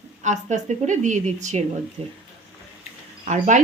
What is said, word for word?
আস্তে আস্তে করে দিয়ে দিচ্ছি এর মধ্যে। আর বাই